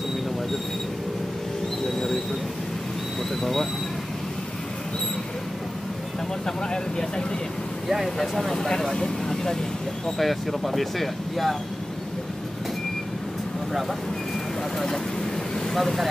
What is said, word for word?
minum aja biar nyari itu buat saya bawa. Campur-campur air biasa gitu ya? Ya, air biasa masuk air aja. Oh, kayak sirup A B C ya? Iya. Mau berapa? Berapa aja? Mau bentar ya?